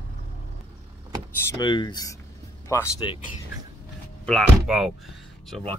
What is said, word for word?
smooth plastic black, well, sort of like